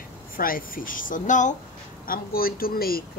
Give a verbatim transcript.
fried fish. So now I'm going to make